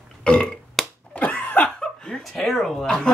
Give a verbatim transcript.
You're terrible at it.